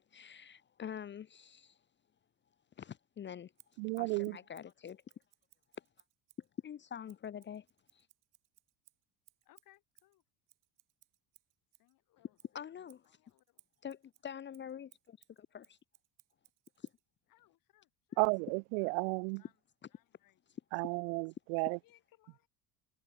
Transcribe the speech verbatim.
Um, and then offer my gratitude. And song for the day. Okay, cool. Sing it, little sister. Oh no, Sing it, little. D- Donna Marie's supposed to go first. Oh, sure. Oh, okay. Um, Donna, Donna Marie. um, gratitude. Yeah, come on.